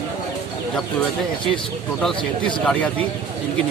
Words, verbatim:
जब्त हुए थे। ऐसी टोटल सैंतीस गाड़ियाँ थी जिनकी